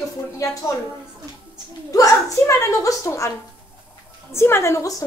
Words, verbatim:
Gefunden, ja toll. Du, also, zieh mal deine Rüstung an. Zieh mal deine Rüstung